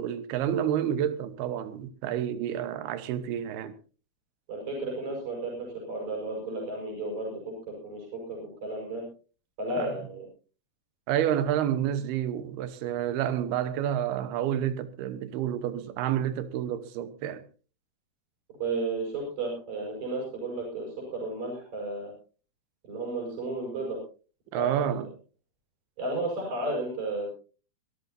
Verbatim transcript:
والكلام ده مهم جدا طبعا في أي بيئة عايشين فيها يعني. على فكرة في ناس ما تعرفش الحوار ده، اللي هو تقول لك يا عم جو برضه فكك ومش فكك والكلام ده، فلا يعني. أيوة أنا فعلا من الناس دي، بس لا من بعد كده هقول اللي أنت بت- بتقوله ده بالظبط، هعمل اللي أنت بتقوله ده بالظبط يعني. وشفت يعني في ناس تقول لك السكر والملح اللي هم السموم البيضاء، يعني آه. يعني هو صح عادي، انت